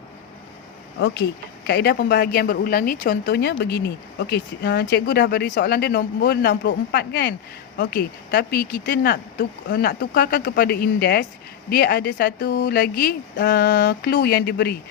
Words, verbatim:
Okey, kaedah pembahagian berulang ni contohnya begini. Okey, uh, cikgu dah beri soalan dia nombor enam puluh empat kan. Okey, tapi kita nak tuk, uh, nak tukarkan kepada indeks, dia ada satu lagi uh, clue yang diberi.